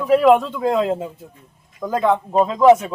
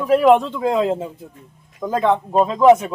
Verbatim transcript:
তো এই বাজু তো গে হয় না বুঝছো তো তোলে গফে গো আছে